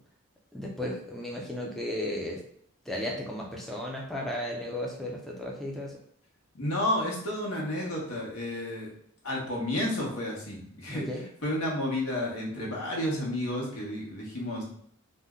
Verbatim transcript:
Después me imagino que te aliaste con más personas para el negocio de los tatuajes y todo eso. No, es toda una anécdota. Eh, al comienzo fue así. Ok. Fue una movida entre varios amigos que di- dijimos,